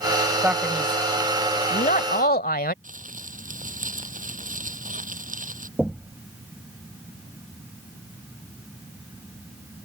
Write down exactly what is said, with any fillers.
properties. Not all iron.